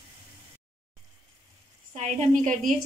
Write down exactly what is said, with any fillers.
side हमने कर दिए